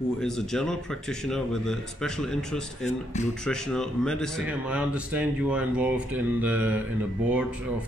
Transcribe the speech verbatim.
who is a general practitioner with a special interest in nutritional medicine. I understand you are involved in the in a board of